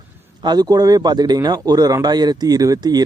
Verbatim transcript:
அது கூடவே பார்த்துக்கிட்டிங்கன்னா ஒரு ரெண்டாயிரத்தி இருபத்தி